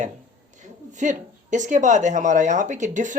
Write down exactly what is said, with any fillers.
फिर इसके बाद है हमारा यहाँ पे कि डिफरेंट